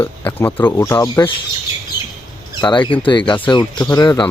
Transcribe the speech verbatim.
একমাত্র ওঠা অভ্যেস তারাই কিন্তু এই গাছে উঠতে পারে।